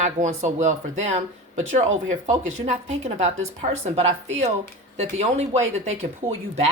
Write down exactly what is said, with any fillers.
not going so well for them, but you're over here focused. You're not thinking about this person. But I feel that the only way that they can pull you back